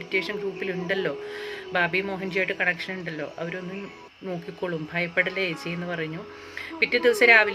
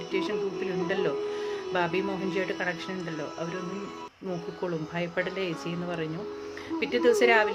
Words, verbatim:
Meditation ഗ്രൂപ്പിലുണ്ടല്ലോ, ബാബി മോഹൻജിയായിട്ട് connection ഉണ്ടല്ലോ, അവരൊന്നും നോക്കിക്കോളും, ഭയപ്പെടലേ ചേച്ചി എന്ന് പറഞ്ഞു. പിറ്റേ ദിവസം രാവിലെ